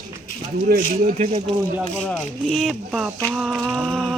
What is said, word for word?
দূরে দূরে থেকে করুন যা করার। এ বাবা